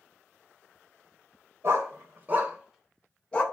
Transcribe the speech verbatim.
(no speech)